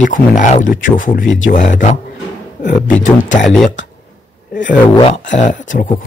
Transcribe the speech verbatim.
لكم نعاودوا تشوفوا الفيديو هذا بدون تعليق واترككم.